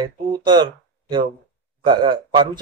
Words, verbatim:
तू तर ठेव गा- पारूच्या